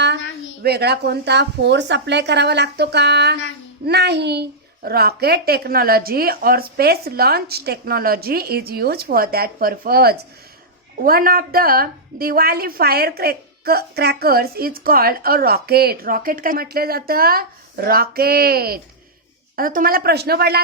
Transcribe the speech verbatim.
वेगळा कोणता force apply करावा लागतो का? नाही. रॉकेट टेक्नॉलॉजी और space launch technology is use for that purpose. One of the Diwali fire crackers is called a rocket. Rocket काय म्हटलं जातं? रॉकेट. आता तुम्हाला प्रश्न पडला